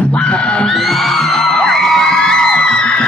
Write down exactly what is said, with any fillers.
Wow.